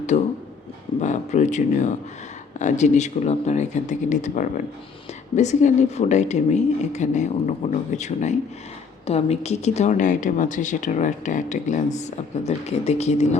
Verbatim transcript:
তো বা প্রয়োজনীয় জিনিসগুলো আপনারা এখান থেকে নিতে পারবেন। বেসিক্যালি ফুড আইটেমই, এখানে অন্য কোনো কিছু নাই। তো আমি কী কী ধরনের আইটেম আছে সেটারও একটা অ্যাট এ গ্ল্যান্স আপনাদেরকে দেখিয়ে দিলাম।